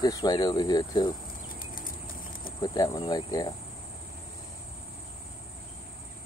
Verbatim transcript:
This right over here too. I'll put that one right there.